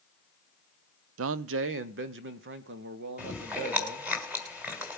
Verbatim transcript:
John Jay and Benjamin Franklin were well known in their day.